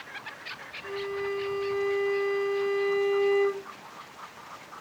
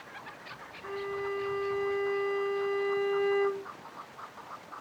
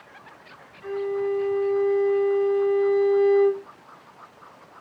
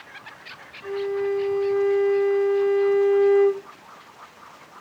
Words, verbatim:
(no speech)